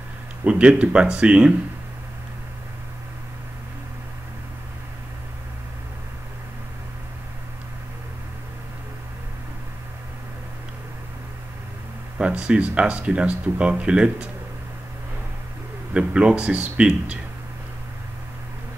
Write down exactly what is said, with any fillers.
We get to part C. Part C is asking us to calculate the block's speed.